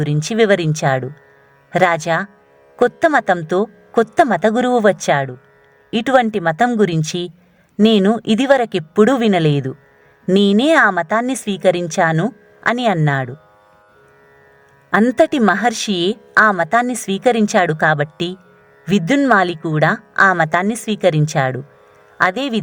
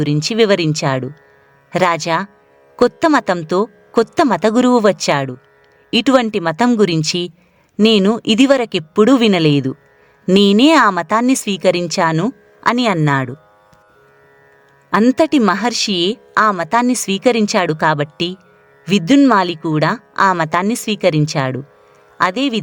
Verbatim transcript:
గురించి వివరించాడు. రాజా, కొత్త మతంతో కొత్త మత గురువు వచ్చాడు. ఇటువంటి మతం గురించి నేను ఇదివరకెప్పుడూ వినలేదు. నేనే ఆ మతాన్ని స్వీకరించాను అని అన్నాడు. అంతటి మహర్షియే ఆ మతాన్ని స్వీకరించాడు కాబట్టి విద్యున్మాలి కూడా ఆ మతాన్ని స్వీకరించాడు. అదే